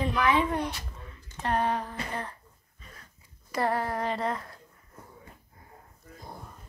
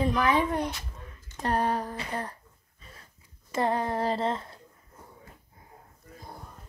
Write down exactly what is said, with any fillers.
in my room. Da da da da.